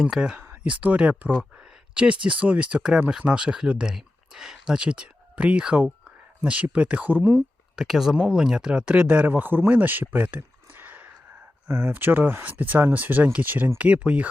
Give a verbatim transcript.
Історія про честь і совість окремих наших людей. Значить, приїхав нащепити хурму, таке замовлення, треба три дерева хурми нащепити. Вчора спеціально свіженькі черенки поїхали.